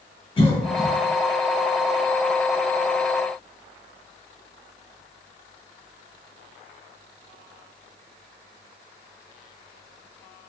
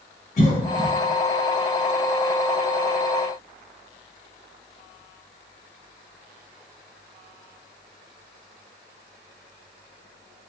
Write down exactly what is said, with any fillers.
(no speech)